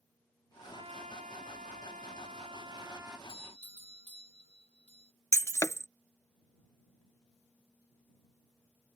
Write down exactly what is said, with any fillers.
(no speech)